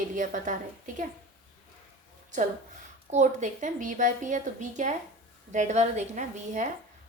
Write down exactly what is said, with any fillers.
Area पता रहे, ठीक है। चलो कोट देखते हैं, बी बाय पी है तो बी क्या है, रेड वाला देखना है, बी है